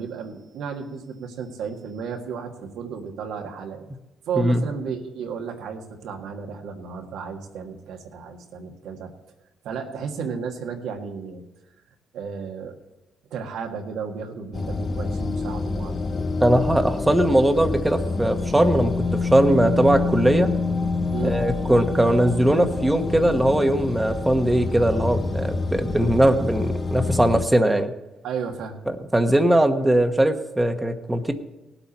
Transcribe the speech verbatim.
بيبقى يعني بنسبة مثلًا تسعين في المِيّة في واحد في الفندق بيطلّع رحلات، فهو اهم. مثلًا بييجي يقول لك عايز تطلع معانا رحلة النهارده، عايز تعمل كذا، عايز تعمل كذا، فلأ تحس إن الناس هناك يعني آآ ترحابة كده وبياخدوا بيهتموا كويس وبيساعدوا بعض. أنا ح حصل لي الموضوع ده قبل كده في في شرم لمّا كنت في شرم تبع الكلية، إمم. آآ كن كانوا نزّلونا في يوم كده اللي هو يوم fun day كده اللي هو آآ ب بن بننفِّس عن نفسنا يعني. أيوه ف فاهم. فنزلنا عند مش عارف كانت منطقة